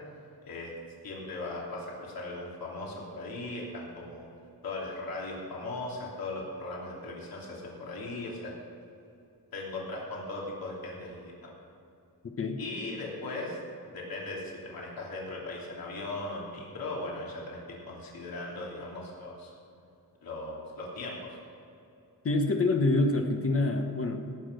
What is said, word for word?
eh, siempre va- vas a cruzar algún famoso por ahí, están como todas las radios famosas, todos los programas de televisión se hacen por ahí, o sea, te encontrás con todo tipo de gente distinta. Ok. Y después, depende de si te manejas dentro del país en avión o en micro, bueno, ya tenés que ir considerando, digamos, los, los, los tiempos. Sí, es que tengo entendido que Argentina, bueno.